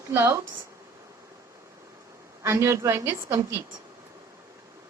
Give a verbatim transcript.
clouds and your drawing is complete.